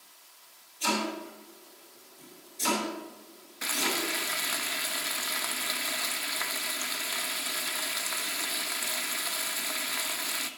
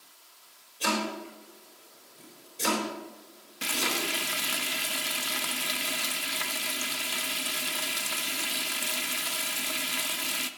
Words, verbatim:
(no speech)